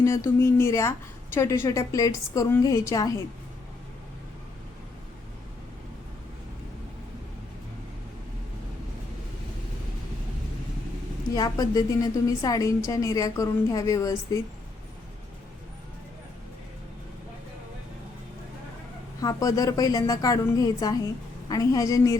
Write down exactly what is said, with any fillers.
तुम्ही निऱ्या छोट्या छोट्या प्लेट्स करून घ्यायच्या आहेत. या पद्धतीने तुम्ही साडींच्या निऱ्या करून घ्या व्यवस्थित. हा पदर पहिल्यांदा काढून घ्यायचा आहे आणि ह्या ज्या निऱ्या